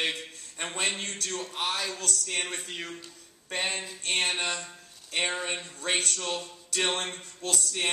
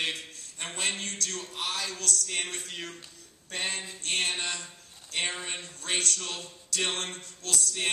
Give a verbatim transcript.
And when you do, I will stand with you. Ben, Anna, Aaron, Rachel, Dylan will stand.